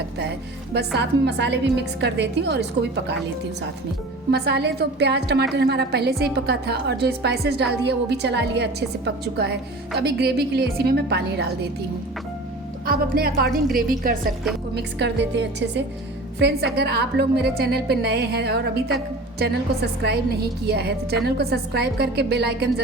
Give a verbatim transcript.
लगता है। बस साथ में मसाले भी मिक्स कर देती हूँ और इसको भी पका लेती हूँ साथ में। मसाले तो प्याज टमाटर हमारा पहले से ही पका था और जो स्पाइसेस डाल दिया वो भी चला लिया, अच्छे से पक चुका है। तो अभी ग्रेवी के लिए इसी में मैं पानी डाल देती हूँ। तो आप अपने अकॉर्डिंग ग्रेवी कर सकते हो। मिक्स कर देते हैं अच्छे से। फ्रेंड्स, अगर आप लोग मेरे चैनल पे नए हैं और अभी तक चैनल को सब्सक्राइब नहीं किया है तो चैनल को सब्सक्राइब करके बेल आइकन